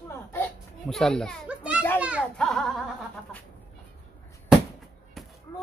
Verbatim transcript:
مثلث.